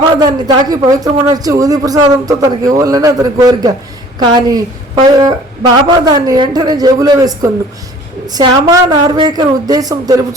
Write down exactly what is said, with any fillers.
దాన్ని తాకి పవిత్రమని వచ్చి ఊది ప్రసాదంతో తనకి ఇవ్వాలని అతని కోరిక. కానీ బాబా దాన్ని వెంటనే జేబులో వేసుకున్నాడు. శ్యామ నార్వేకర్ ఉద్దేశం తెలుపు